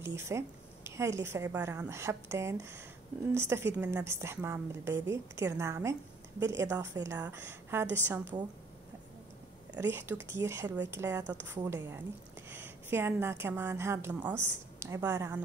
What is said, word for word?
الليفة. هاي الليفة عبارة عن حبتين نستفيد منها باستحمام البيبي، كتير ناعمة. بالإضافة لهذا الشامبو ريحته كتير حلوة، كلياتها طفولة يعني. في عنا كمان هذا المقص عبارة عن